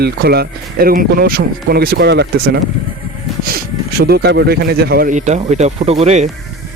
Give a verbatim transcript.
খোলা এরকম কোনো কোনো কিছু করা লাগতেছে না, শুধু কার্বোরেটর এখানে যে হাওয়ার এটা ওইটা ফুটো করে